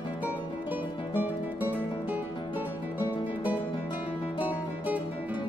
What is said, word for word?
(no speech)